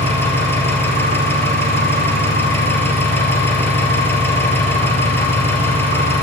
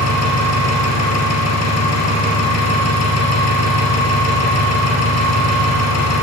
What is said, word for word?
(no speech)